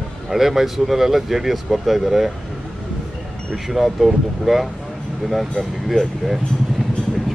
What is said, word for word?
ಹಳೆ ಮೈಸೂರಿನಲ್ಲೆಲ್ಲ J D S ಬರ್ತಾ ಇದ್ದಾರೆ. ವಿಶ್ವನಾಥ್ ಅವ್ರದ್ದು ಕೂಡ ದಿನಾಂಕ ನಿಗದಿಯಾಗಿದೆ.